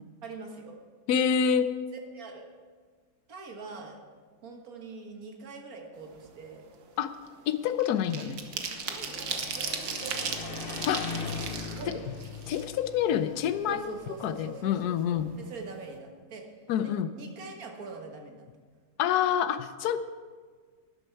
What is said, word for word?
ありますよ。へえ。絶対ある。タイは本当ににかいぐらい行こうとして。あ、行ったことないんだね。あ、で定期的にあるよね。チェンマイとかで。うんうんうん。でそれダメになって、うんうん、にかいめはコロナでダメになった。ああ、あ、そ